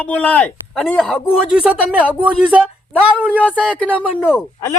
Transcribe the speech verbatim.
બોલાય અને હગુ હજુ છે તમે હગુ હજુ છે દારૂડિયો છે એક નંબરનો.